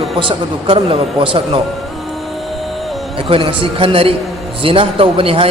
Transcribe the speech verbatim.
पोसक अदु करम लबा पोसक no अखोइन ngasi khannari zina tawbani hai